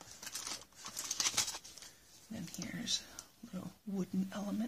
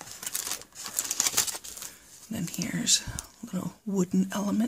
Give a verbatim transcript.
Then here's a little wooden element.